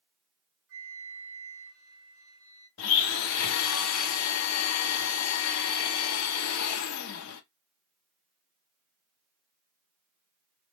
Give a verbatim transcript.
(no speech)